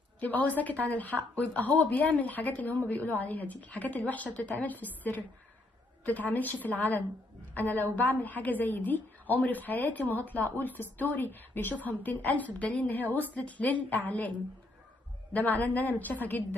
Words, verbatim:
يبقى هو ساكت عن الحق، ويبقى هو بيعمل الحاجات اللي هم بيقولوا عليها دي. الحاجات الوحشه بتتعمل في السر، بتتعملش في العلن. انا لو بعمل حاجه زي دي عمري في حياتي ما هطلع اقول في ستوري بيشوفها مئتين الف، بدليل ان هي وصلت للاعلام. ده معناه ان انا متشافه جدا.